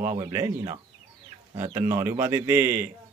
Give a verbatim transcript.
Wa we bleh ni na. Tano di ba ti ti